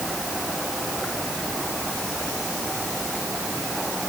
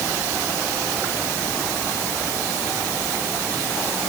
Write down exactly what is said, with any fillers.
(no speech)